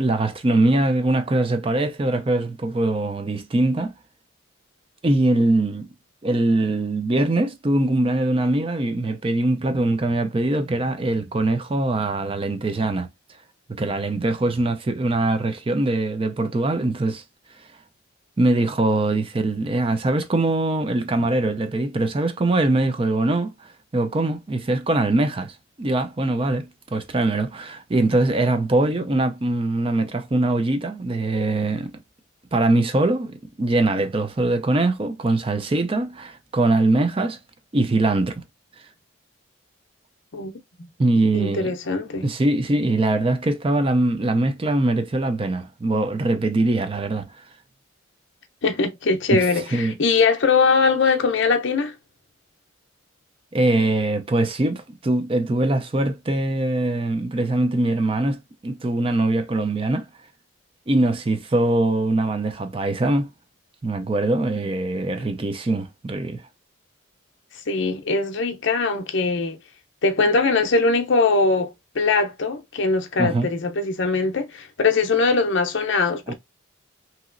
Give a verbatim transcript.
La gastronomía, algunas cosas se parece, otras cosas un poco distinta. Y el, el viernes tuve un cumpleaños de una amiga y me pedí un plato que nunca me había pedido, que era el conejo a la lentejana. Porque el Alentejo es una, ci- una región de, de Portugal, entonces me dijo, dice, el- "Ea, ¿sabes cómo el camarero?" Le pedí, pero ¿sabes cómo es? Me dijo, digo, no. Digo, ¿cómo? Dice, es con almejas. Digo, ah, bueno, vale, pues tráemelo. Y entonces era pollo, una, una me trajo una ollita de, para mí solo, llena de trozos de conejo, con salsita, con almejas y cilantro. Oh, Y interesante. sí, sí, y la verdad es que estaba la, la mezcla, mereció la pena. Bo- repetiría, la verdad. Qué chévere. Sí. ¿Y has probado algo de comida latina? Eh, pues sí, tu- eh, tuve la suerte, precisamente mi hermano es- tuvo una novia colombiana y nos hizo una bandeja paisa, me acuerdo, eh, riquísimo. ri- Sí, es rica, aunque te cuento que no es el único plato que nos Ajá. caracteriza precisamente, pero sí es uno de los más sonados.